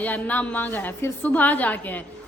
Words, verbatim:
या नामा है, फिर सुबह जाके